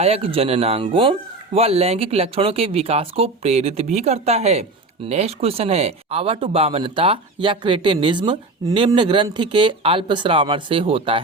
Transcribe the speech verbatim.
सहायक जननांगों व लैंगिक लक्षणों के विकास को प्रेरित भी करता है। नेक्स्ट क्वेश्चन है, अवटुबामनता या क्रेटिनिज्म निम्न ग्रंथि के अल्पश्रावण से होता है।